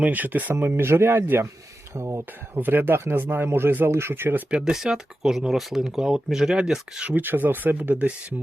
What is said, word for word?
Зменшити саме міжряддя. От. В рядах, не знаю, може і залишу через п'ятдесят кожну рослинку, а от міжряддя швидше за все буде десь